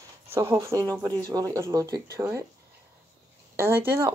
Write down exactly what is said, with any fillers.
So hopefully nobody's really allergic to it. And I did not